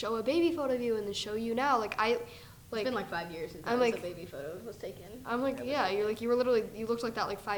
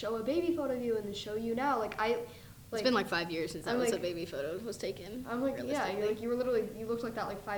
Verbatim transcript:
show a baby photo of you and then show you now. Like, I, like. It's been like five years since I was like, a baby photo was taken. I'm like, yeah, you're like, you were literally, you looked like that like five